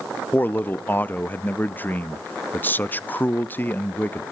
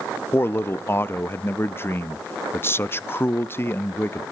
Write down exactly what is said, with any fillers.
Poor little Otto had never dreamed that such cruelty and wickedness